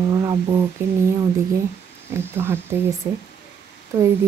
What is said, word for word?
আব্বুকে নিয়ে ওদিকে একটু হাঁটতে গেছে। তো এই